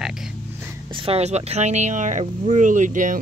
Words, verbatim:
As far as what kind they are, I really don't